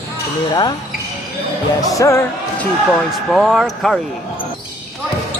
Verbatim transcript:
Tumira. Yes, sir. Two points for Curry.